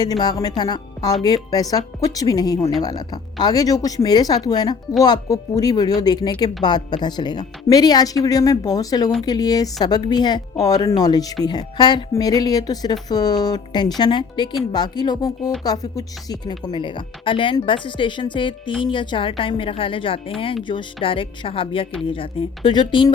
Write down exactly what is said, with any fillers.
दिमाग में था ना, आगे वैसा कुछ भी नहीं होने वाला था। आगे जो कुछ मेरे साथ हुआ है ना, वो आपको पूरी वीडियो देखने के बाद पता चलेगा। मेरी आज की वीडियो में बहुत से लोगों के लिए सबक भी है और नॉलेज भी है। खैर मेरे लिए तो सिर्फ टेंशन है, लेकिन बाकी लोगों को काफी कुछ सीखने को मिलेगा। अलेन बस स्टेशन से तीन या चार टाइम मेरा ख्याल है जाते हैं, जो डायरेक्ट शहाबिया के लिए जाते हैं। तो जो तीन